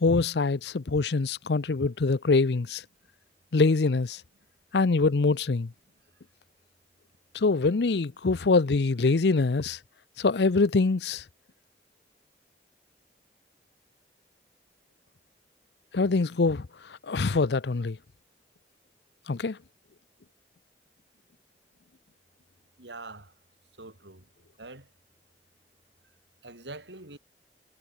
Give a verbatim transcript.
Oversized portions contribute to the cravings, laziness, and even mood swing. So when we go for the laziness, so everything's everything's go for that only. Okay. Yeah, so true. And exactly we